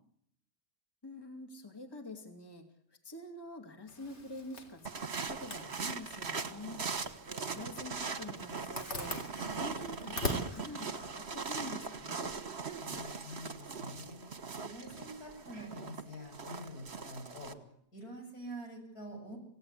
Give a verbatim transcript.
うーん、それがですね、普通のガラスのフレームしか使ったことがないんですよね。紫外線カットのガラスって高状態でもかなり変わってくるんですかね。紫外線カットのガラスや粘土を使うと、色あせや劣化を大